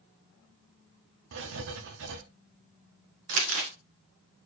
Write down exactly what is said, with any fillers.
(no speech)